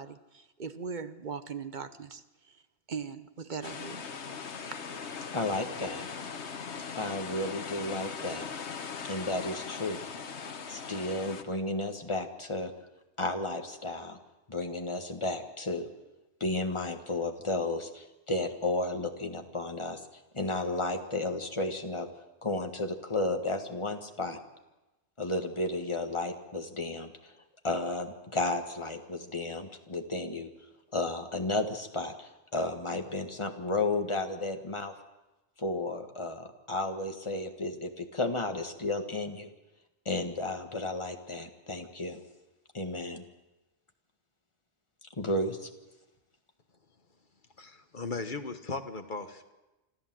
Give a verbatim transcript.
if we're walking in darkness. And with that, I like that. I really do like that. And that is true. Still bringing us back to our lifestyle, bringing us back to being mindful of those that are looking upon us. And I like the illustration of going to the club. That's one spot. A little bit of your light was dimmed. Uh, God's light was dimmed within you. Uh, another spot uh, might have been something rolled out of that mouth. For uh, I always say, if it if it come out, it's still in you. And uh, but I like that. Thank you. Amen. Bruce. Um, as you was talking about